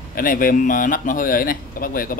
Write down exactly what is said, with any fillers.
Cái này về nắp nó hơi ấy này, các bác về các bác